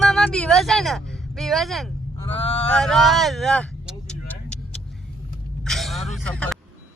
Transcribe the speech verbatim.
મામા બીવા છે ને બીવા છે ને અરે અરે